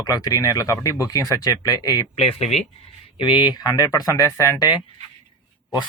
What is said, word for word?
ఓ clock three నేర్లు కాబట్టి bookings వచ్చే play ఈ ప్లేస్లు ఇవి ఇవి హండ్రెడ్ పర్సెంట్ వేస్తాయంటే